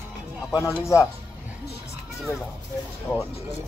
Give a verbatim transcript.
Hapa nauliza. Oh.